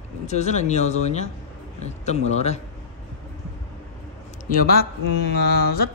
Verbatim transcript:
chơi rất là nhiều rồi nhá. Đây, tông của nó đây. Nhiều bác rất